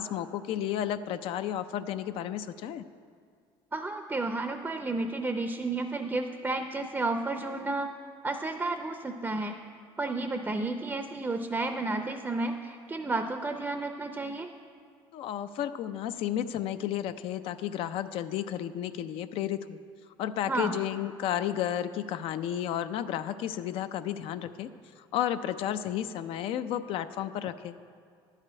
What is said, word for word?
खास मौकों के लिए अलग प्रचार या ऑफर देने के बारे में सोचा है? हाँ, त्योहारों पर लिमिटेड एडिशन या फिर गिफ्ट पैक जैसे ऑफर जोड़ना असरदार हो सकता है। और ये बताइए कि ऐसी योजनाएं बनाते समय किन बातों का ध्यान रखना चाहिए? तो ऑफर को ना सीमित समय के लिए रखे ताकि ग्राहक जल्दी खरीदने के लिए प्रेरित हो। और हाँ, पैकेजिंग, कारीगर की कहानी और ना ग्राहक की सुविधा का भी ध्यान रखे। और प्रचार सही समय व प्लेटफॉर्म पर रखे।